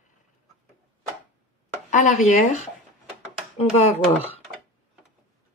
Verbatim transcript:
À l'arrière, on va avoir